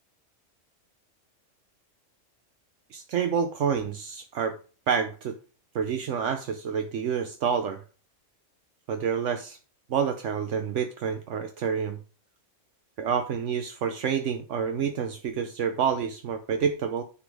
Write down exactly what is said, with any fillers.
Stable coins are pegged to traditional assets like the U S dollar, but they're less volatile than Bitcoin or Ethereum. They're often used for trading or remittance because their value is more predictable.